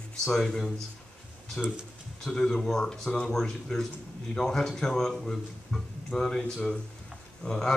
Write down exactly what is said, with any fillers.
savings to to do the work. So in other words, there's you don't have to come up with money to uh,